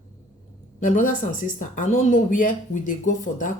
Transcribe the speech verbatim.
My brothers and sisters, I don't know where we dey go for that